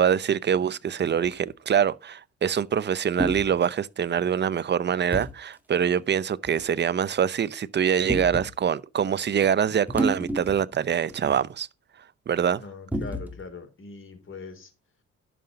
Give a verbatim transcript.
va a decir que busques el origen. Claro, es un profesional y lo va a gestionar de una mejor manera, pero yo pienso que sería más fácil si tú ya llegaras con, como si llegaras ya con la mitad de la tarea hecha, vamos, ¿verdad? No, claro, claro. Y pues